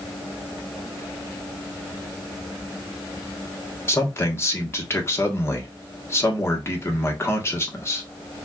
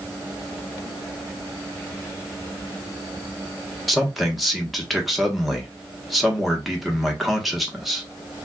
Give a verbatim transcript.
Something seemed to tick suddenly, somewhere deep in my consciousness.